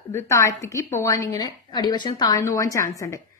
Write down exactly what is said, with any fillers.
ഇത് താഴത്തേക്ക് പോകാൻ ഇങ്ങനെ അടിവശം താഴ്ന്നു പോകാൻ ചാൻസ് ഉണ്ട്.